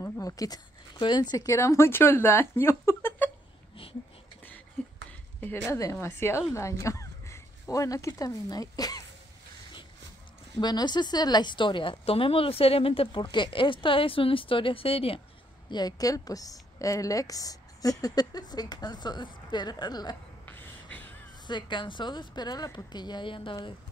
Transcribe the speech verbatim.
Mosquito. Acuérdense que era mucho el daño. Era demasiado el daño. Bueno, aquí también hay. Bueno, esa es la historia. Tomémoslo seriamente porque esta es una historia seria. Y aquel, pues, el ex se cansó de esperarla. Se cansó de esperarla porque ya, ya andaba de...